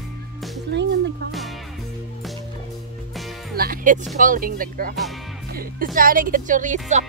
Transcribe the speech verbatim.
It's laying on the ground. Nah, it's crawling the ground. It's trying to get chorizo.